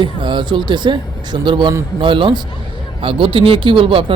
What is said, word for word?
চলতেছে সুন্দরবন নয় লঞ্চ। গতি নিয়ে কি বলবো আপনার